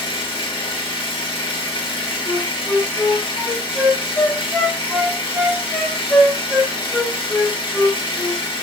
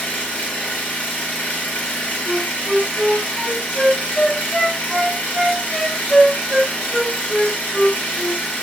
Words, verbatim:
(no speech)